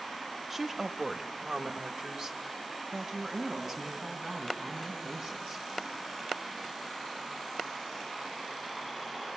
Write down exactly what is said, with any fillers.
Shoot upward, armed archers, that your arrows may fall down upon their faces.